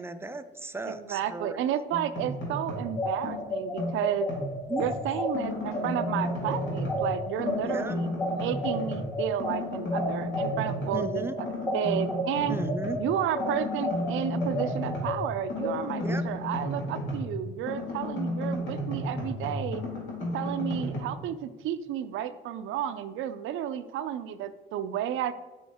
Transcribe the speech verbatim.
Now that sucks. Exactly. And it's like, it's so embarrassing because you're saying this in front of my classmates. Like, you're literally yeah. making me feel like another in front of both mm-hmm. kids. And mm-hmm. you are a person in a position of power. You are my yep. teacher. I look up to you. You're telling me, you're with me every day, telling me, helping to teach me right from wrong. And you're literally telling me that the way I